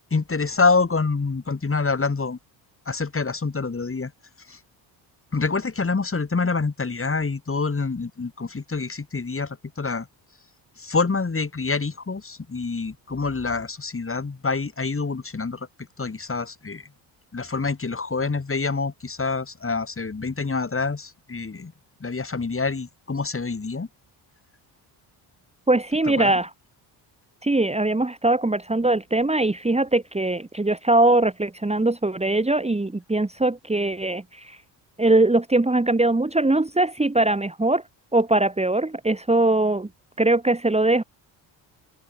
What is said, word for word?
interesado con continuar hablando acerca del asunto el otro día. ¿Recuerdas que hablamos sobre el tema de la parentalidad y todo el, el conflicto que existe hoy día respecto a la forma de criar hijos y cómo la sociedad va, i- ha ido evolucionando respecto a quizás eh, la forma en que los jóvenes veíamos quizás hace veinte años atrás eh, la vida familiar y cómo se ve hoy día? Pues sí, ¿Recuerdas? mira, sí, habíamos estado conversando del tema y fíjate que, que yo he estado reflexionando sobre ello y, y pienso que el- los tiempos han cambiado mucho. No sé si para mejor o para peor. Eso creo que se lo dejo